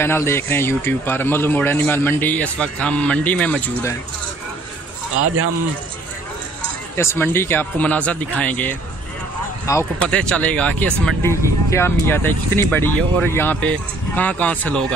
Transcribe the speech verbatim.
Channel देख रहे हैं यूट्यूब पर मल्लू मोड़ एनिमल मंडी। इस वक्त हम मंडी में मौजूद हैं। आज हम इस मंडी के आपको मनाज़र दिखाएंगे। आपको पता चलेगा कि इस मंडी की क्या अहमियत है, कितनी बड़ी है और यहाँ पे कहाँ कहाँ से लोग